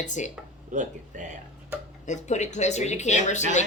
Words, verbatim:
That's it. Look at that. Let's put it closer to the camera so they